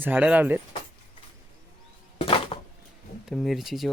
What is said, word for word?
झाडं लावलेत तर मिरचीची